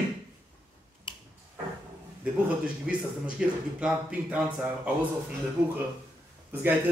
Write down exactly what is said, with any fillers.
Der Buch hat nicht gewiss, dass der Maschgiach hat geplant, pinkt anzuhören, aus auf der Buch, was geht